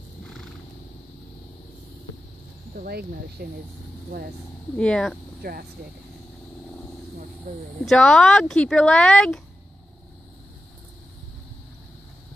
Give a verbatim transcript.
The leg motion is less yeah. drastic. It's more fluid. Jog, keep your leg.